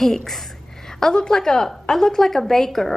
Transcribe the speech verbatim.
cakes. I look like a I look like a baker.